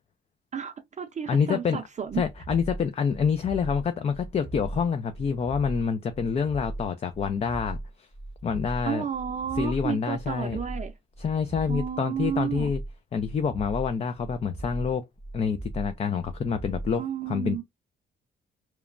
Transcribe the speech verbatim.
อ้าวโทษทีค่ะอันนี้จะเป็นจำสับสนใช่อันนี้จะเป็นอันอันนี้ใช่เลยครับมันก็มันก็เกี่ยวเกี่ยวข้องกันครับพี่เพราะว่ามันมันจะเป็นเรื่องราวต่อจากวันด้าวันด้าอ๋อเหรอซีรีส์วันด้าใช่มีตัวต่อด้วยใช่ใช่อ๋มีตอนที่ตอนอที่อย่างที่พี่บอกมาว่าวันด้าเขาแบบเหมือนสร้างโลกในจินตนาการของเขาขึ้นมาเป็นแบบโลกอืความเป็นม